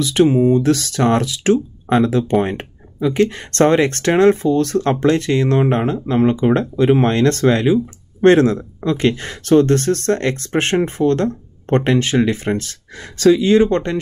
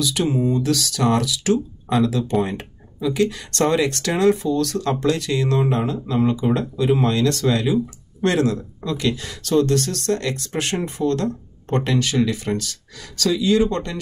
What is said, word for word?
to move this charge to another point. Okay, so our external force apply ചെയ്യുന്നതുകൊണ്ടാണ് നമ്മൾക്ക് ഇവിടെ ഒരു minus value വരുന്നത്. Okay, so this is the expression for the potential difference. So ഈ ഒരു potential